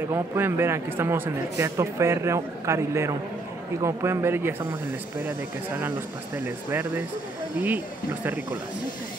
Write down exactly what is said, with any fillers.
Como pueden ver, aquí estamos en el Teatro Ferrocarrilero y como pueden ver ya estamos en la espera de que salgan los pasteles verdes y los terrícolas.